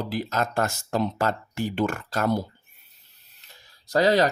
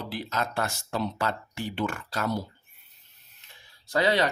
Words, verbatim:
di atas tempat tidur kamu. Saya yakin